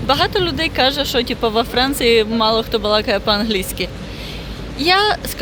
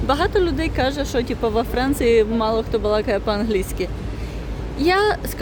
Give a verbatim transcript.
Багато людей каже, що типу, во Франції мало хто балакає по-англійськи. Я